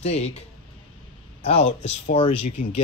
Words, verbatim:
steak out as far as you can get